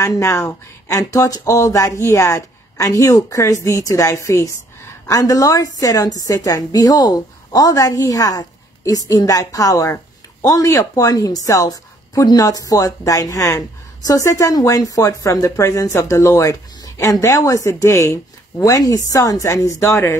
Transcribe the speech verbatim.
now, and touch all that he had, and he will curse thee to thy face. And the Lord said unto Satan, Behold, all that he hath is in thy power, only upon himself put not forth thine hand. So Satan went forth from the presence of the Lord, and there was a day when his sons and his daughters